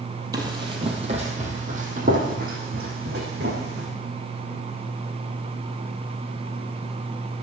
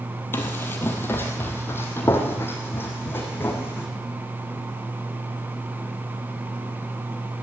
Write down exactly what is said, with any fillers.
(no speech)